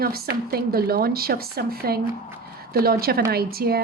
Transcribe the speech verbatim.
of something, the launch of something, the launch of an idea.